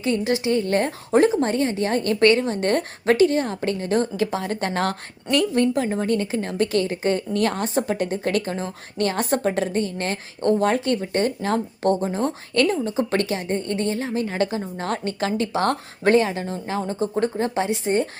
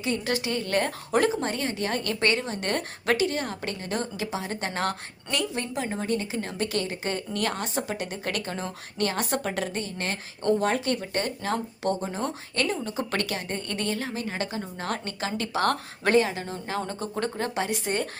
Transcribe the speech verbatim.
இன்ட்ரெஸ்டே இல்லை, ஒழுங்கு மரியாதையா என் பேரை வந்து வெட்டிடு அப்படின்னதும், இங்கே பாரு தானா, நீ வின் பண்ணுவான்னு எனக்கு நம்பிக்கை இருக்கு. நீ ஆசைப்பட்டது கிடைக்கணும். நீ ஆசைப்படுறது என்ன, உன் வாழ்க்கையை விட்டு நான் போகணும், என்ன உனக்கு பிடிக்காது, இது எல்லாமே நடக்கணும்னா நீ கண்டிப்பாக விளையாடணும். நான் உனக்கு கொடுக்குற பரிசு